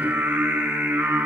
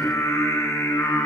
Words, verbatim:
(no speech)